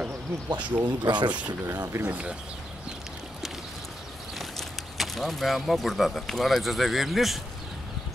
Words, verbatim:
Bu baş yolunu qırağına tutuyor, yani bir metre. Müəmma buradadır. Bunlara icazə verilir.